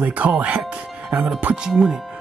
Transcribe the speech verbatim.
they call heck, and I'm gonna put you in it.